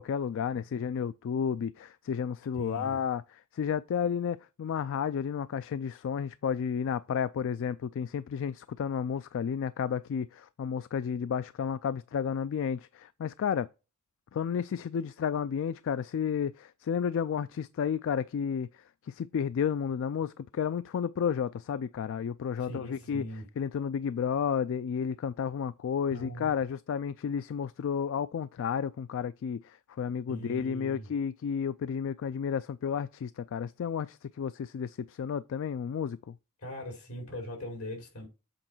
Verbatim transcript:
qualquer lugar, né? Seja no YouTube, seja no Sim, celular, seja até ali, né? Numa rádio, ali numa caixinha de som, a gente pode ir na praia, por exemplo, tem sempre gente escutando uma música ali, né? Acaba que uma música de, de baixo calão acaba estragando o ambiente. Mas, cara. Falando nesse sentido de estragar o ambiente, cara, você você lembra de algum artista aí, cara, que, que se perdeu no mundo da música? Porque eu era muito fã do Projota, sabe, cara? E o Projota eu sim, vi que, que sim. ele entrou no Big Brother e ele cantava uma coisa, e, cara, Não, justamente ele se mostrou ao contrário com um cara que foi amigo dele, e meio sim. que, que eu perdi meio que uma admiração pelo artista, cara. Você tem algum artista que você se decepcionou também, um músico? Cara, sim, o Projota é um deles, tá?